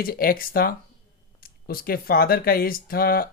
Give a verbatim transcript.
as x था, उसके father का एज था